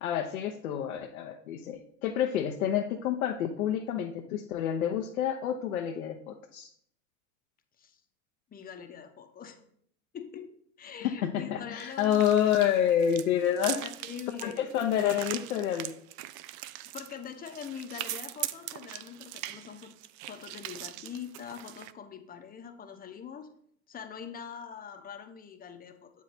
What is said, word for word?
A ver, sigues tú. A ver, a ver, dice, ¿qué prefieres? ¿Tener que compartir públicamente tu historial de búsqueda o tu galería de fotos? Mi galería de fotos. Mi historial de búsqueda. Ay, sí, ¿verdad? Sí, ¿por qué esconder en el historial? Porque de hecho en mi galería de fotos generalmente lo que tengo son fotos de mi gatita, fotos con mi pareja cuando salimos. O sea, no hay nada raro en mi galería de fotos.